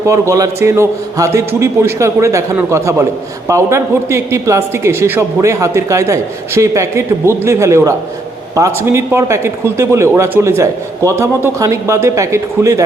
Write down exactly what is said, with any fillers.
পর গলার চেন ও হাতের চুড়ি পরিষ্কার করে দেখানোর কথা বলে। পাউডার ভর্তি একটি প্লাস্টিকে সেসব ভরে হাতের কায়দায় সেই প্যাকেট বদলে ফেলে ওরা। পাঁচ মিনিট পর প্যাকেট খুলতে বলে ওরা চলে যায়। কথা মতো খানিক বাদে প্যাকেট খুলে